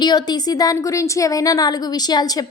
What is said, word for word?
video తీసి దాని గురించి ఏవైనా నాలుగు విషయాలు చెప్